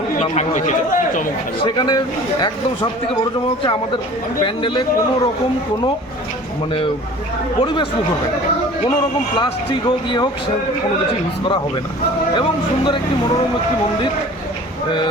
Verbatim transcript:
সেখানে একদম সব থেকে বড় চমক হচ্ছে আমাদের প্যান্ডেলে কোনো রকম কোনো মানে পরিবেশ মুখর হবে, কোনো রকম প্লাস্টিক হোক ইয়ে হোক সে কোনো কিছু ইউজ করা হবে না এবং সুন্দর একটি মনোরম একটি মন্দির।